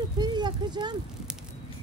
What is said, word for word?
Yakacağım.